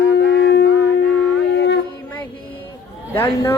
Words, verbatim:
पवमानाय धीमहि तन्नो